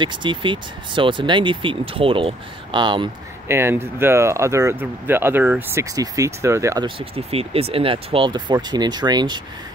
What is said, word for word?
sixty feet, so it's a ninety feet in total. Um, and the other the, the other sixty feet, the, the other sixty feet is in that twelve to fourteen inch range.